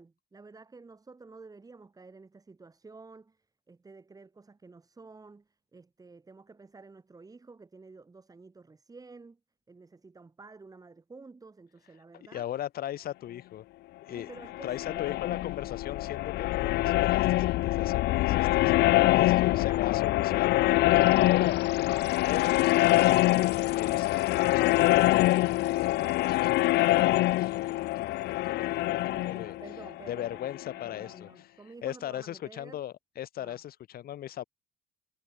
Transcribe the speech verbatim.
La verdad que nosotros no deberíamos caer en esta situación este, de creer cosas que no son. Este, tenemos que pensar en nuestro hijo que tiene do, dos añitos recién. Él necesita un padre, una madre juntos. Entonces, la verdad... Y ahora traes a tu hijo. Y traes a tu hijo a la conversación siendo que no lo esperaste antes de hacer lo que de vergüenza para esto. Estarás escuchando, estarás escuchando a mis